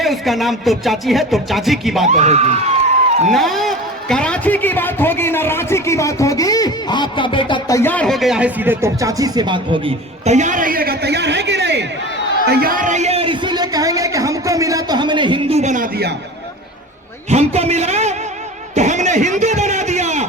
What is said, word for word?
उसका नाम तो चाची है, तो चाची की बात होगी ना, कराची की बात होगी ना रांची की बात होगी। आपका बेटा तैयार हो गया है, सीधे तो चाची से बात होगी। तैयार रहिएगा, तैयार है कि नहीं? तैयार रहिए। और इसीलिए कहेंगे कि हमको मिला तो हमने हिंदू बना दिया, हमको मिला तो हमने हिंदू बना दिया।